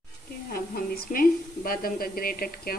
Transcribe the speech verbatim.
हम इसमें बादाम का ग्रेटेड किया